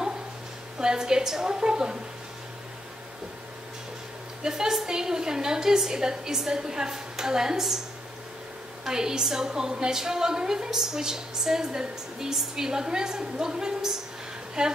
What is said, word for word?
Let's get to our problem. The first thing we can notice is that, is that we have a lens, that is so-called natural logarithms, which says that these three logarithms, logarithms